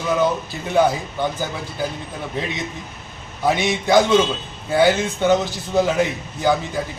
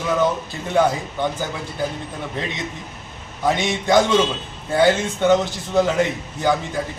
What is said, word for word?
केलेलं आहे. रानसाहेबांची त्यानिमित्तानं भेट घेतली आणि त्याचबरोबर न्यायालयीन स्तरावरची सुद्धा लढाई ही आम्ही त्या ठिकाणी